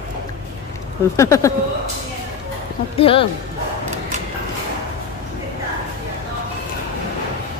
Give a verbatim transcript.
어때요?